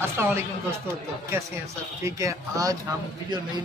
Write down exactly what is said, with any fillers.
अस्सलाम वालेकुम दोस्तों, तो कैसे हैं सब? ठीक है। आज हम वीडियो नहीं